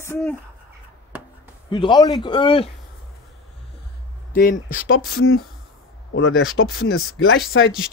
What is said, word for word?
Hydrauliköl, den Stopfen oder der Stopfen ist gleichzeitig